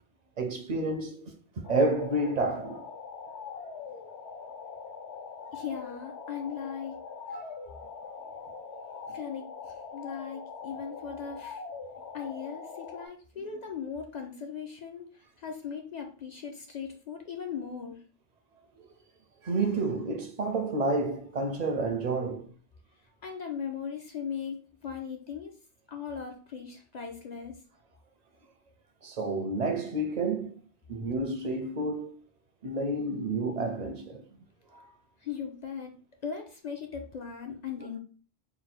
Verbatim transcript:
experience every time. Yeah, and like connect, like even for the f- I guess it like feel the more conservation has made me appreciate street food even more. Me too, it's part of life, culture, and joy. And the memories we make while eating is all are pre- priceless. So, next weekend, new street food lane, new adventure. You bet. Let's make it a plan and